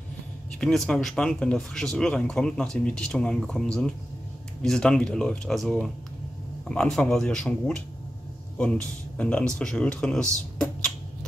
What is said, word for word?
Ich bin jetzt mal gespannt, wenn da frisches Öl reinkommt, nachdem die Dichtungen angekommen sind, wie sie dann wieder läuft. Also am Anfang war sie ja schon gut und wenn dann das frische Öl drin ist,